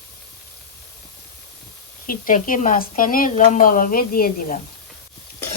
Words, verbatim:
ফিরটাকে মাঝখানে লম্বাভাবে দিয়ে দিলাম।